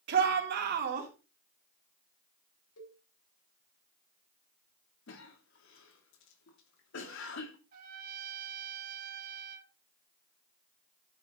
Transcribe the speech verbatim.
Come on!